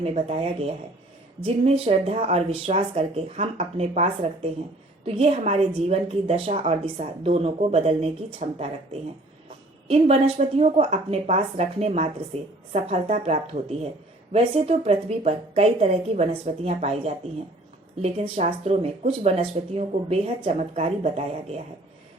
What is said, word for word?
में बताया गया है, जिनमें श्रद्धा और विश्वास करके हम अपने पास रखते हैं, तो ये हमारे जीवन की दशा और दिशा दोनों को बदलने की क्षमता रखते हैं। इन वनस्पतियों को अपने पास रखने मात्र से सफलता प्राप्त होती है। वैसे तो पृथ्वी पर कई तरह की वनस्पतियां पाई जाती हैं, लेकिन शास्त्रों में कुछ वनस्पतियों को बेहद चमत्कारी बताया गया है।